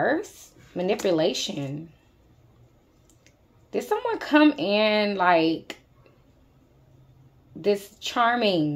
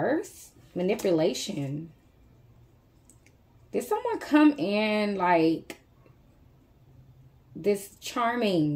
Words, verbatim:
Earth, manipulation. Did someone come in like this charming